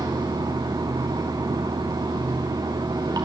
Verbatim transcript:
(no speech)